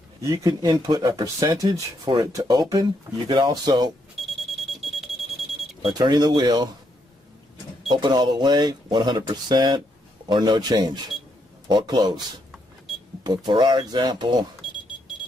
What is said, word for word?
You can input a percentage for it to open. You can also, by turning the wheel, open all the way, one hundred percent, or no change, or close. But for our example,